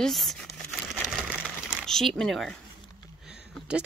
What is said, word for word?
Sheep manure. Just